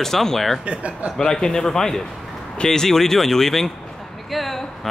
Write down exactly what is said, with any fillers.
somewhere, but I can never find it. K Z, what are you doing? You leaving? Time to go.